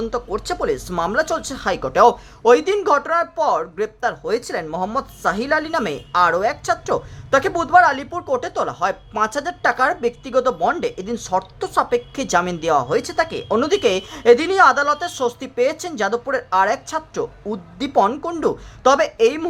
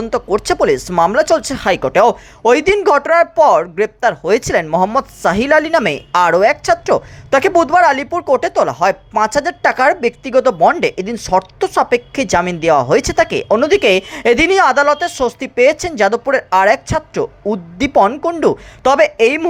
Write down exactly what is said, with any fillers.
তদন্ত করছে পুলিশ। মামলা চলছে হাইকোর্টেও। ওই দিন ঘটনার পর গ্রেপ্তার হয়েছিলেন মোহাম্মদ সাহিল আলী নামে আরও এক ছাত্র। তাকে বুধবার আলিপুর কোর্টে তোলা হয়। পাঁচ হাজার টাকার ব্যক্তিগত বন্ডে এদিন শর্ত সাপেক্ষে জামিন দেওয়া হয়েছে তাকে। অন্যদিকে এদিনই আদালতে স্বস্তি পেয়েছেন যাদবপুরের আর এক ছাত্র উদ্দীপন কুণ্ডু। তবে এই